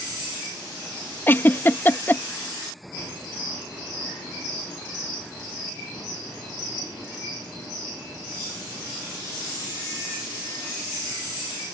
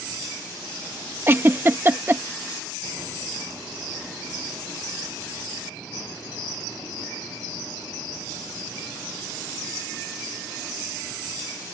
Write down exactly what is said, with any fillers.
(no speech)